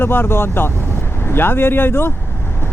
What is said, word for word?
ಬಾರ್ದು ಅಂತ. ಯಾವ ಏರಿಯಾ ಇದು?